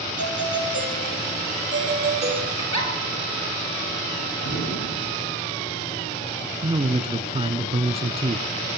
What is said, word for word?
Now we go to the pond to bring you some tea.